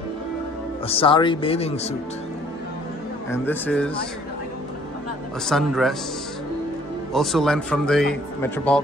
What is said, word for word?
a sari bathing suit. And this is a sundress, also lent from the Metropolitan